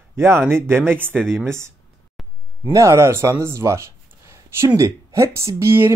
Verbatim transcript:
Yani demek istediğimiz ne ararsanız var. Şimdi hepsi bir yeri